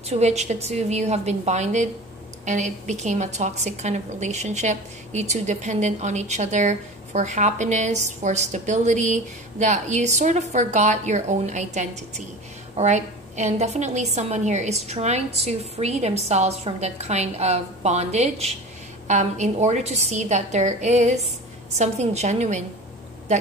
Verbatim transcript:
to which the two of you have been binded, and it became a toxic kind of relationship. You two dependent on each other for happiness, for stability, that you sort of forgot your own identity, all right? And definitely someone here is trying to free themselves from that kind of bondage um, in order to see that there is something genuine